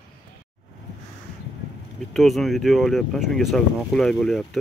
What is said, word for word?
Bitta o'zim video olyapman, shunga sal noqulay bo'lyapti.